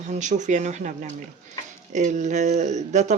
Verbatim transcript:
هنشوف يعني واحنا بنعمله. ده طبعا